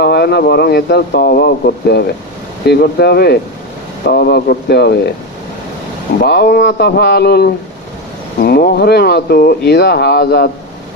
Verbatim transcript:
হয় না, বরং এটার তওবাও করতে হবে। কি করতে হবে? তওবা করতে হবে। বাউ মা তাফালুল মুহরিমাতু ইযা হাজাত